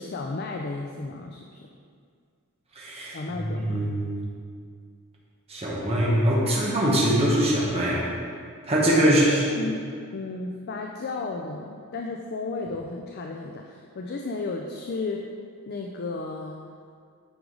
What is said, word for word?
小麦的意思吗？是不是？小麦对吗？嗯，小麦哦，这他们其实都是小麦啊。它这个是，是嗯发酵的，但是风味都很差别很大。我之前有去那个